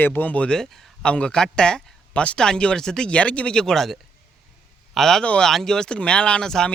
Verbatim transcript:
போகும்போது அவங்க கட்டை ஃபஸ்ட்டு அஞ்சு வருஷத்துக்கு இறக்கி வைக்கக்கூடாது. அதாவது அஞ்சு வருஷத்துக்கு மேலான சாமி